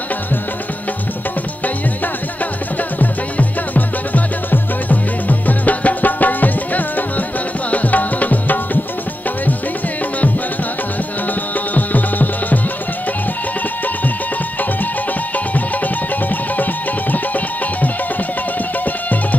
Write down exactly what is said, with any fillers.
(no speech)